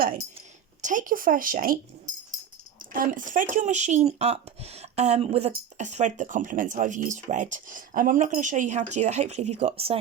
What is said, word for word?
So take your first shape, um, thread your machine up um, with a, a thread that complements. I've used red. Um, I'm not going to show you how to do that. Hopefully if you've got so